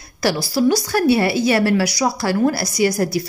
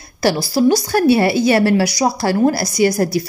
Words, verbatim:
تنص النسخة النهائية من مشروع قانون السياسة الدفاعية